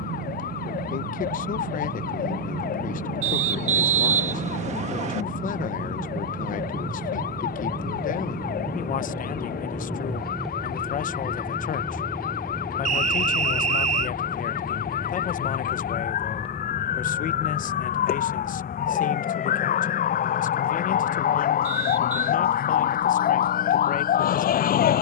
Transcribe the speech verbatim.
and kicked so frantically when the priest appropriated his arms that two flat irons were tied to its feet to keep them down. He was standing, it is true, on the threshold of the church, but her teaching was not yet clear to him. That was Monica's way, though. Her sweetness and patience seemed to be catching. It was convenient to one who could not find the strength to break with his family.